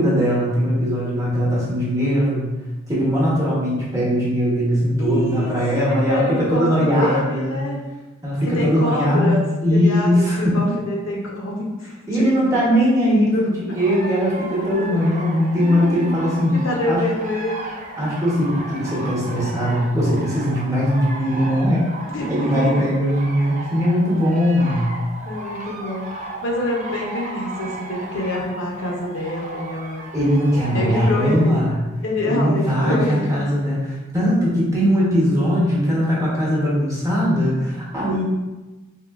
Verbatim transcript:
dela, tem um episódio lá que ela tá sem dinheiro, que ele mó naturalmente pega o dinheiro dele assim todo, dá pra ela, e Isso, ela ele fica toda encobre noiada, ele, né? Ela Que fica tem toda noiada. cobras. Ele abre o Isso. cofre dele, tem cobras. E ele não tá nem aí pro dinheiro, e ela fica toda noiada. Tem uma hora que ele fala assim, Brincadeira acho, com ele. acho que eu sei por que você tá estressado, porque você precisa de mais um dinheiro, não é? Ele vai e pega o meu dinheiro. Assim, é muito bom. É muito bom. Mas eu lembro bem do início, assim, dele querer arrumar a casa dela. Ele não quer Ele nada, virou. mano. Ele Ele realmente invade a casa dela. Tanto que tem um episódio que ela tá com a casa bagunçada, aí